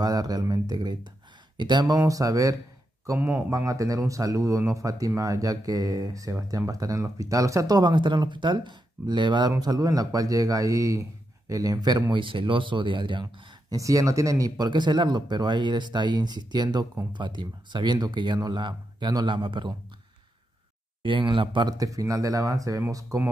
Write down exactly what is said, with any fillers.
realmente Greta. Y también vamos a ver cómo van a tener un saludo, ¿no? Fátima, ya que Sebastián va a estar en el hospital, o sea, todos van a estar en el hospital, le va a dar un saludo en la cual llega ahí el enfermo y celoso de Adrián. En sí ya no tiene ni por qué celarlo, pero ahí está ahí insistiendo con Fátima, sabiendo que ya no la ama, ya no la ama, perdón. Y en la parte final del avance vemos cómo